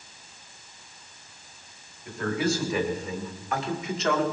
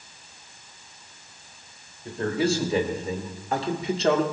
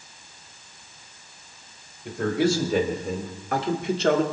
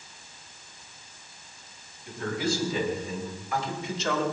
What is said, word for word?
If there isn't anything, I can pitch out a